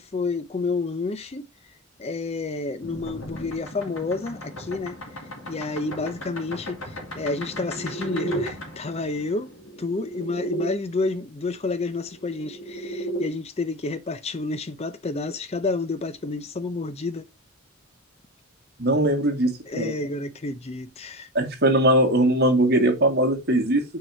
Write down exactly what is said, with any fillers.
foi comer um lanche é, numa hamburgueria famosa aqui, né? E aí, basicamente, é, a gente tava sem dinheiro, né? Tava eu, tu e mais, e mais duas, duas colegas nossas com a gente. E a gente teve que repartir o lanche em quatro pedaços, cada um deu praticamente só uma mordida. Não lembro disso. É, agora acredito. A gente foi numa, numa hamburgueria famosa, fez isso.